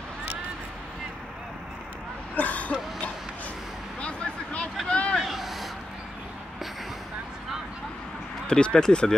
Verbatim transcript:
тридцать пять ли, садись?